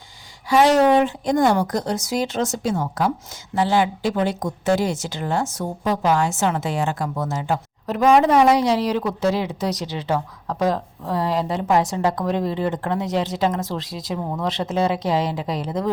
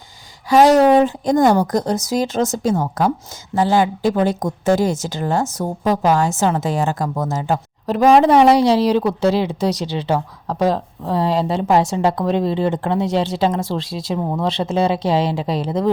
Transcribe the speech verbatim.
Hi all, ഇന്ന് നമുക്ക് ഒരു സ്വീറ്റ് റെസിപ്പി നോക്കാം. നല്ല അടിപൊളി കുത്തരി വെച്ചിട്ടുള്ള സൂപ്പർ പായസമാണ് തയ്യാറാക്കാൻ പോകുന്നത് കേട്ടോ. ഒരുപാട് നാളായി ഞാൻ ഈ ഒരു കുത്തരി എടുത്തു വെച്ചിട്ട് കേട്ടോ. അപ്പോൾ എന്തായാലും പായസം ഉണ്ടാക്കുമ്പോൾ ഒരു വീഡിയോ എടുക്കണം എന്ന് വിചാരിച്ചിട്ട് അങ്ങനെ സൂക്ഷിച്ച് മൂന്ന് വർഷത്തിലേറെയൊക്കെ ആയി എൻ്റെ കയ്യിൽ. ഇത്